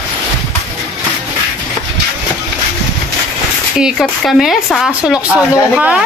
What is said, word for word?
Ikot kami sa sulok-sulukan.